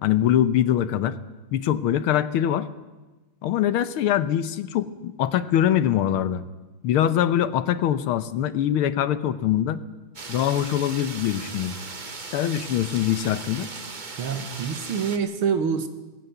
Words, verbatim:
Hani Blue Beetle'a kadar birçok böyle karakteri var. Ama nedense ya D C çok atak göremedim oralarda. Biraz daha böyle atak olsa aslında iyi bir rekabet ortamında daha hoş olabilir diye düşünüyorum. Sen ne düşünüyorsun D C hakkında? Ya D C niyeyse bu